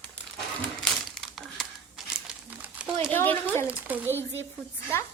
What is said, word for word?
তো এটা অনেক চ্যালেঞ্জ করব। এই যে ফুচকা